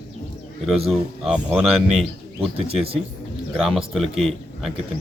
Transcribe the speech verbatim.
ఈరోజు ఆ భవనాన్ని పూర్తి చేసి గ్రామస్తులకి అంకితం